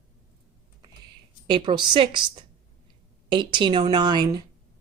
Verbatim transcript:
April sixth, eighteen oh nine,